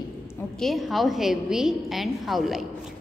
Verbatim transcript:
Okay, how heavy and how light.